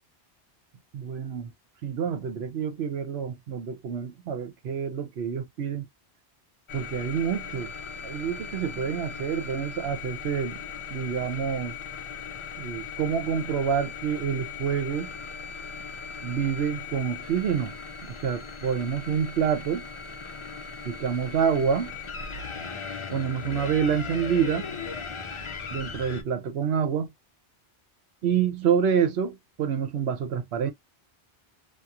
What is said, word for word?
Bueno, sí, bueno, tendría que yo que ver los, los documentos a ver qué es lo que ellos piden, porque hay muchos, hay muchos que se pueden hacer, pueden hacerse, digamos, eh, cómo comprobar que el juego vive con oxígeno. O sea, ponemos un plato, echamos agua, ponemos una vela encendida dentro del plato con agua y sobre eso ponemos un vaso transparente.